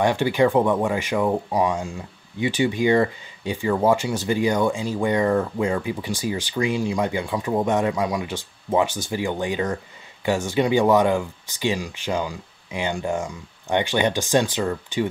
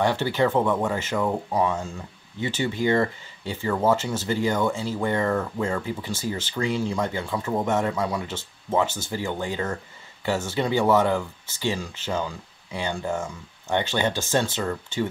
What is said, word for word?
I have to be careful about what I show on YouTube here. If you're watching this video anywhere where people can see your screen, you might be uncomfortable about it. Might want to just watch this video later, because there's going to be a lot of skin shown, and um, I actually had to censor two